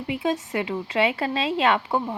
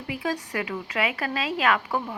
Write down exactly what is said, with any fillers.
recipe को ज़रूर try करना है, ये आपको बहुत